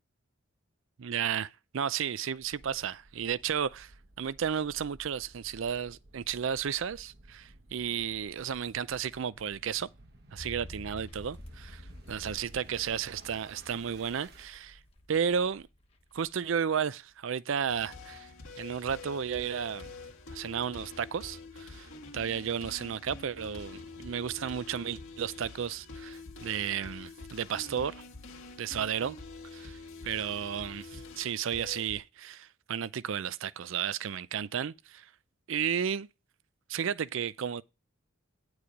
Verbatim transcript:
Ya, no, sí, sí, sí pasa. Y de hecho, a mí también me gustan mucho las enchiladas, enchiladas suizas. Y, o sea, me encanta así como por el queso, así gratinado y todo. La salsita que se hace está, está muy buena. Pero justo yo igual, ahorita en un rato voy a ir a, a cenar unos tacos. Todavía yo no ceno acá, pero me gustan mucho a mí los tacos de, de pastor, de suadero. Pero sí, soy así fanático de los tacos, la verdad es que me encantan. Y fíjate que como